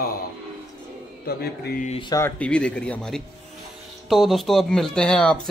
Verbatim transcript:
हाँ, तो अभी प्रीशा टीवी देख रही है हमारी। तो दोस्तों अब मिलते हैं आपसे।